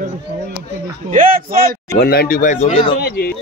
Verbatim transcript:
एक सौ ninety five दोगे तो